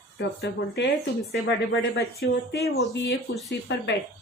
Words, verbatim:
doctor बोलते हैं तुमसे बड़े बड़े बच्चे होते हैं वो भी ये कुर्सी पर बैठ